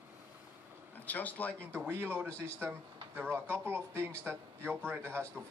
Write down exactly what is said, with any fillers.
And just like in the wheel loader system, there are a couple of things that the operator has to